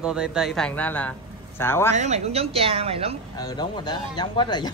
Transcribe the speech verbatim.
Cô Ti Ti thành ra là sợ quá. Mày cũng giống cha mày lắm. Ừ đúng rồi đó, giống quá là giống.